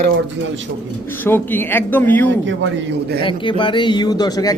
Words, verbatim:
Original shocking shocking একদম you একেবারে you একেবারে ইউ দর্শক।